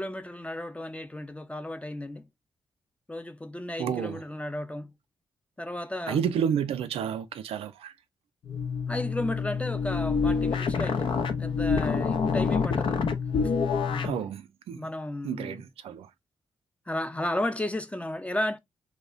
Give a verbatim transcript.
కిలోమీటర్లు నడవటం అనేటువంటిది ఒక అలవాటయిందండి. రోజు పొద్దున్నే ఐదు ఓహ్! కిలోమీటర్లు నడవటం. తర్వాత ఐదు కిలోమీటర్లు చాలా ఓకే. చాలా బావుంది. ఐదు కిలోమీటర్లంటే ఒక నలభై మినిట్స్‌లో అయిపోతుంది. పెద్ద ఎక్కువ టైమేం పట్టదు. ఓహ్! మనం గ్రేట్. చాలా బావుంది. అలా అలా అలవాటు చేసేసుకున్నామండి. ఎలా